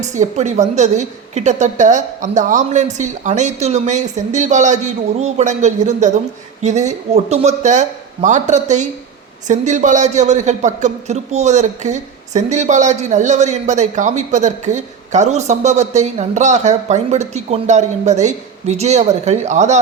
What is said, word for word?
எப்படி வந்தது? கிட்டத்தட்ட அந்த ஆம்புலன்ஸில் அனைத்திலுமே செந்தில் பாலாஜியின் உருவப்படங்கள் இருந்ததும் இது ஒட்டுமொத்த மாற்றத்தை செந்தில் பாலாஜி அவர்கள் பக்கம் திருப்புவதற்கு, செந்தில் பாலாஜி நல்லவர் என்பதை காமிப்பதற்கு கரூர் சம்பவத்தை நன்றாக பயன்படுத்தி கொண்டார் என்பதை விஜய் அவர்கள் ஆதார